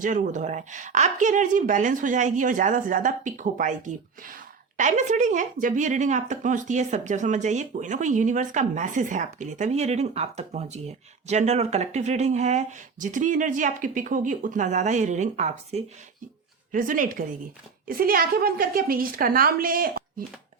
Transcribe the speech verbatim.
जरूर दोहराएं, आपकी एनर्जी बैलेंस हो जाएगी और ज़्यादा से ज़्यादा पिक हो पाएगी। टाइमलेस रीडिंग है, जब ये रीडिंग आप तक पहुंचती है सब जब समझ जाइए कोई ना कोई यूनिवर्स का मैसेज है आपके लिए, तभी ये रीडिंग आप तक पहुंची है। जनरल और कलेक्टिव रीडिंग है, जितनी एनर्जी आपकी पिक होगी उतना ज़्यादा ये रीडिंग आपसे रेजोनेट करेगी। इसीलिए आंखें बंद करके अपने इष्ट का नाम लें,